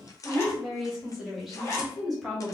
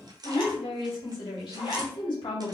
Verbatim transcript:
various considerations, it seems probable